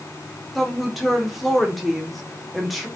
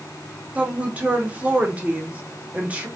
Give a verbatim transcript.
some who turned Florentines and tr